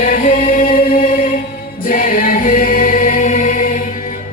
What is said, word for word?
जय हे